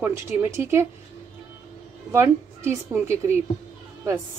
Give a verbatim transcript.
Quantity में, ठीक है, वन टीस्पून के करीब बस।